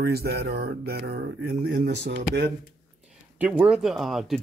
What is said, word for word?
that are that are in in this uh, bed. Did where the uh, did